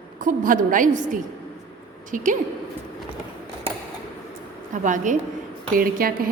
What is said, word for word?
खूब भदौड़ाई उसकी, ठीक है। अब आगे पेड़ क्या कहे